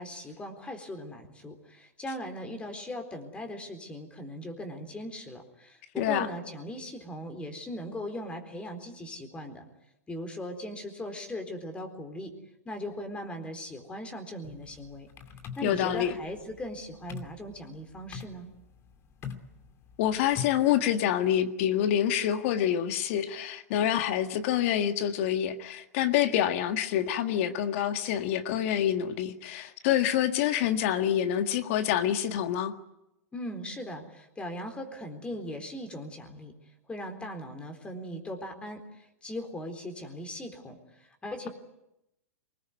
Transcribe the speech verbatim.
习惯快速的满足，将来呢遇到需要等待的事情，可能就更难坚持了。不是啊，过呢，奖励系统也是能够用来培养积极习惯的，比如说坚持做事就得到鼓励，那就会慢慢的喜欢上正面的行为。那你觉得有道理。孩子更喜欢哪种奖励方式呢？我发现物质奖励，比如零食或者游戏，能让孩子更愿意做作业，但被表扬时，他们也更高兴，也更愿意努力。所以说，精神奖励也能激活奖励系统吗？嗯，是的，表扬和肯定也是一种奖励，会让大脑呢分泌多巴胺，激活一些奖励系统。而且